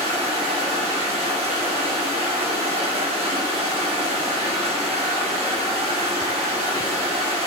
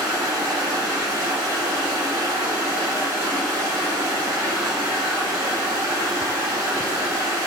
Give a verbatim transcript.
(no speech)